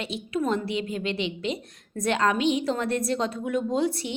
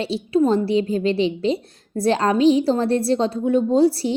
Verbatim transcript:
একটু মন দিয়ে ভেবে দেখবে যে আমি তোমাদের যে কথাগুলো বলছি